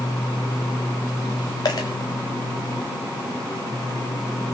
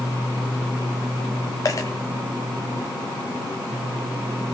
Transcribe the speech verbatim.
(no speech)